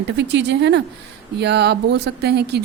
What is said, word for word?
scientific चीज़ें हैं ना, या आप बोल सकते हैं कि